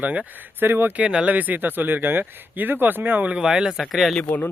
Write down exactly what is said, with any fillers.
சரி ஓகே, நல்ல விஷயத்த சொல்லியிருக்காங்க. இதுக்கோசமே அவங்களுக்கு வாயில் சர்க்கரை அள்ளி போடணும்னு